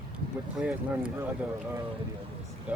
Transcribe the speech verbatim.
with players learning other uh,